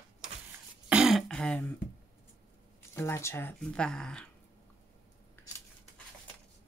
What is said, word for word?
um, ledger there.